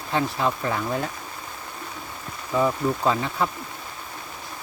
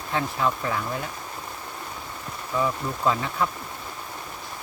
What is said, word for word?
ท่านชาวฝรั่งไว้แล้วก็ดูก่อนนะครับ